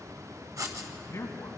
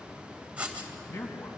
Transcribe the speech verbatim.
Therefore